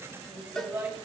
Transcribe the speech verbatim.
(no speech)